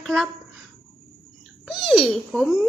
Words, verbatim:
ครับพี่ผม